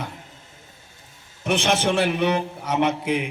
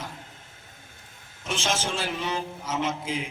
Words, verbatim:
প্রশাসনের লোক আমাকে